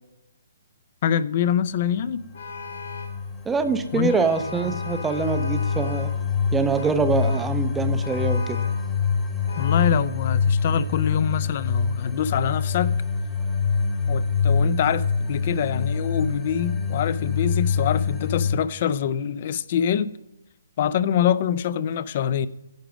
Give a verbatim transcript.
حاجة كبيرة مثلا يعني. لا مش وانت؟ كبيرة، أصلا لسه هتعلمها جديد، ف يعني أجرب أعمل بيها مشاريع وكده. والله لو هتشتغل كل يوم مثلا او هتدوس على نفسك وت- وانت عارف قبل كده يعني ايه او بي بي، وعارف البيزكس، وعارف الداتا ستراكشرز والاس تي ال، فاعتقد الموضوع كله مش هياخد منك شهرين.